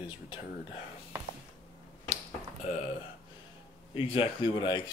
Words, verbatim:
is returned. Uh, exactly what I